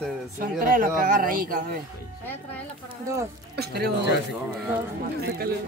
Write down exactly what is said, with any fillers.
Se, se Son tres los que agarra ahí cada vez. Voy a traerla para dos. Tres o dos.